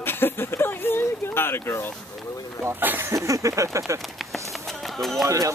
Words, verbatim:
Atta girl. The water.